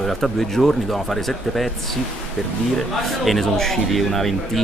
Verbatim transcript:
In realtà due giorni, dovevamo fare sette pezzi per dire, e ne sono usciti una ventina.